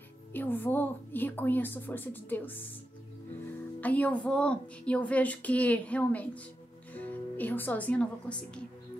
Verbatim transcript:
eu vou e reconheço a força de Deus. Aí eu vou e eu vejo que realmente eu sozinha não vou conseguir.